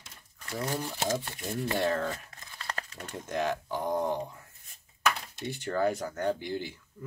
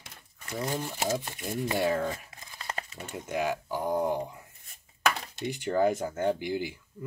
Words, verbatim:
Chrome up in there. Look at that. Oh, feast your eyes on that beauty.